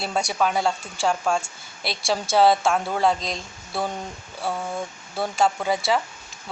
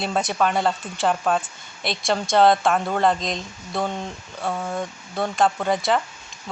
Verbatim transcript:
लिंबाचे पानं लागतील चार पाच, एक चमचा तांदूळ लागेल, दोन दोन कापुराच्या